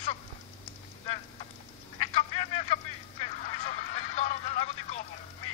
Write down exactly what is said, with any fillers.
È capire, mi ha capito. Insomma, è il toro del lago di Como.